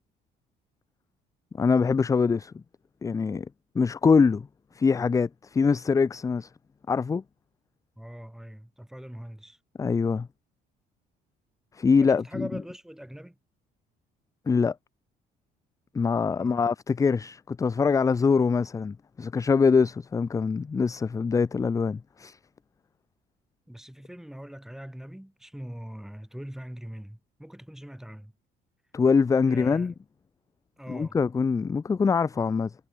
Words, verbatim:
انا ما بحبش ابيض اسود يعني، مش كله. في حاجات، في مستر اكس مثلا، عارفه؟ اه ايوه، بتاع فؤاد المهندس. ايوه. في، لا، شفت حاجه في. ابيض واسود اجنبي؟ لا، ما اه. ما افتكرش. كنت بتفرج على زورو مثلا، بس كانش ابيض اسود، فاهم؟ كان لسه في بداية الالوان. بس في فيلم اقول لك عليه اجنبي اسمه اتناشر انجري مان، ممكن تكون سمعت عنه. اتناشر انجري مان. اه. ممكن آه. اكون ممكن اكون عارفه عامه.